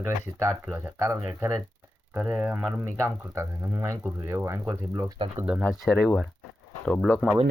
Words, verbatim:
ડ્રેસી start કર્યો છે, કારણ કે ઘરે ઘરે મારી મમ્મી કામ કરતા હતા, હું એન્કર છું, એવું એન્કરથી બ્લોગ સ્ટાર્ટ કરી દઉં. આજ છે રવિવાર, તો બ્લોગમાં બની